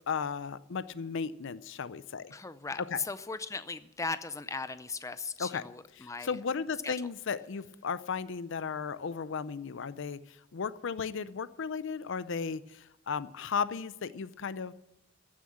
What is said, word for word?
uh, much maintenance, shall we say. Correct. Okay. So fortunately, that doesn't add any stress Okay. to So my what are the schedule. things that you f are finding that are overwhelming you? Are they work related work related? Are they, um, hobbies that you've kind of